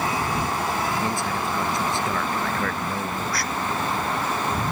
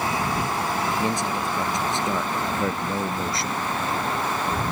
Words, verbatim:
The inside of the clutch was dark and I heard no motion.